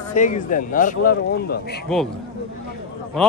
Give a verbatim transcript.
sekiz dan, narxlar o'n dan. Bo'ldi.